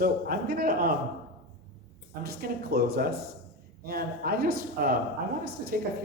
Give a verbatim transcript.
So I'm gonna, um, I'm just gonna close us, and I just, uh, I want us to take a few